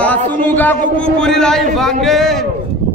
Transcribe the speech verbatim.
Asunu ga kuku kuri lai vange.